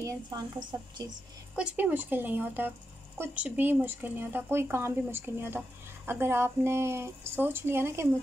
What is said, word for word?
ये इंसान का सब चीज़, कुछ भी मुश्किल नहीं होता, कुछ भी मुश्किल नहीं होता, कोई काम भी मुश्किल नहीं होता। अगर आपने सोच लिया ना कि